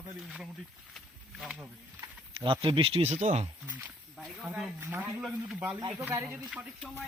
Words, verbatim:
রাত্রে বৃষ্টি হয়েছে তো মাটিগুলো কিন্তু একটু বালি, গাড়ি যদি সঠিক সময়